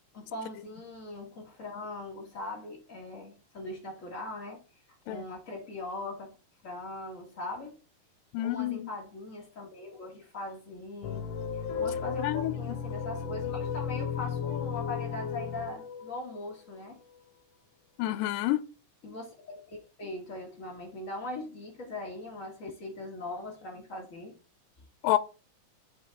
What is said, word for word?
um pãozinho com frango, sabe? É, sanduíche natural, né? Uma crepioca com frango, sabe? Umas Hum. empadinhas também, eu gosto de fazer. Eu gosto de fazer um Ah, pouquinho assim dessas coisas, mas também eu faço uma variedade aí da, do almoço, né? uhum. E você tem feito aí ultimamente? Me dá umas dicas aí, umas receitas novas para mim fazer.